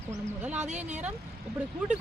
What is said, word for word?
போகணும் முதல். அதே நேரம் இப்படி கூட்டு